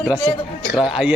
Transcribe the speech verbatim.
dress అయ్యే